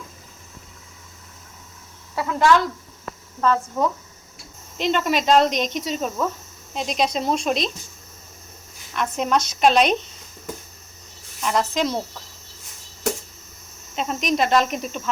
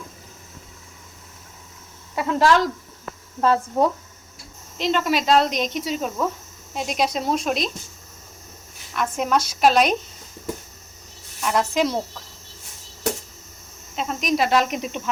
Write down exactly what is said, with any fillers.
এখন ডাল ভাজবো, তিন রকমের ডাল দিয়ে খিচুড়ি করব। এদিকে আছে মুসুরি, আছে মাসকালাই, আর আছে মুগ। এখন তিনটা ডাল কিন্তু একটু